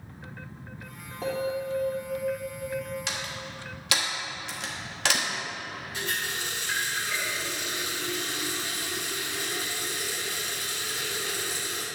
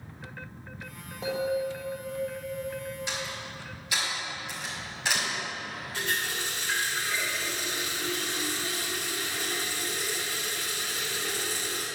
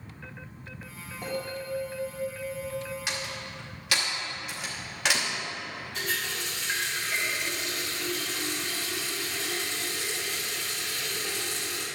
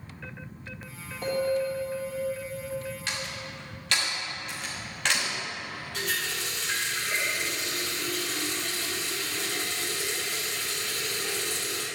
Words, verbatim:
(no speech)